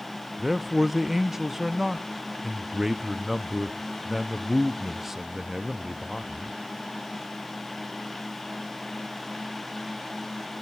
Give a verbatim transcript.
Therefore the angels are not in greater number than the movements of the heavenly body.